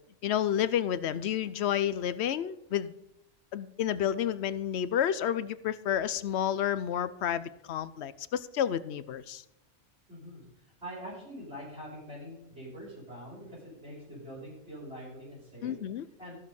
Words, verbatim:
you know, living with them? Do you enjoy living with in a building with many neighbors, or would you prefer a smaller, more private complex, but still with neighbors? I actually like having many neighbors around because it makes the building feel lively and safe. Mm-hmm. And